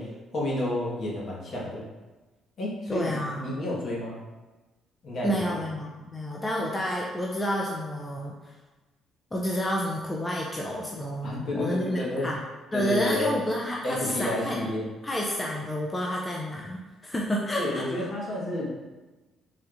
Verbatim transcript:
后面都演的蛮像的。哎，对啊，你你有追吗？应该没有没有没有，但是我大概我知道什么，我只知道什么苦艾酒什么，我那边没啊，对对对，因为我不知道他他闪太太闪了，我不知道他在哪。对，我觉得他算是